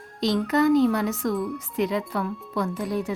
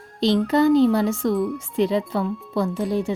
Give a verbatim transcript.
ఇంకా నీ మనసు స్థిరత్వం పొందలేదు